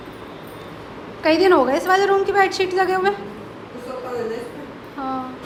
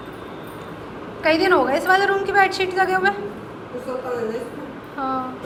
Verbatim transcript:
कई दिन हो गए इस वाले रूम की बेडशीट लगे हुए। हाँ